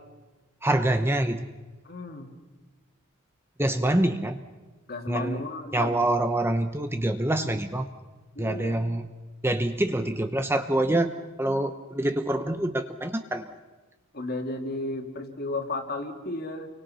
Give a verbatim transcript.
harganya gitu. Hmm. Gak sebanding kan Gak dengan sebanding. nyawa orang-orang itu. Tiga belas lagi bang, gak ada yang gak dikit loh. Tiga belas satu aja kalau udah jatuh korban tuh udah kebanyakan, udah jadi peristiwa fatality ya.